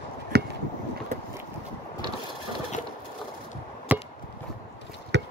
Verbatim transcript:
(no speech)